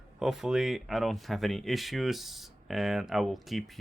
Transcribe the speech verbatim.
Hopefully I don't have any issues, and I will keep